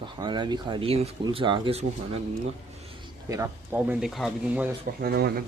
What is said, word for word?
तो खाना भी खा लिए, स्कूल से आके इसको खाना दूंगा, फिर आपको मैं दिखा भी दूंगा जिसको खाना वाना